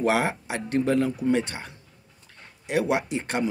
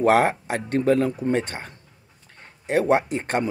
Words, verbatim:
wa adimbanan kumeta ewa ikam